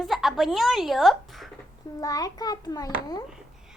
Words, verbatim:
abone olup like atmayı